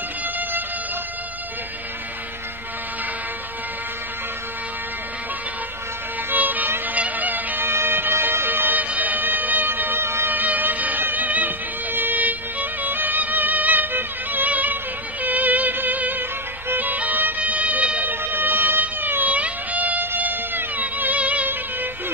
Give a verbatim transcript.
(no speech)